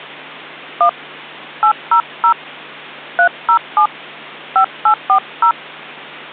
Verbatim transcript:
(no speech)